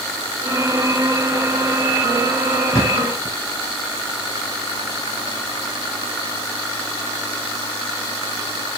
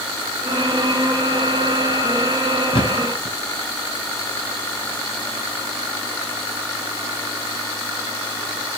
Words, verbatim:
(no speech)